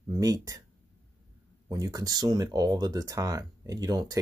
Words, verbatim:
meat, when you consume it all of the time and you don't take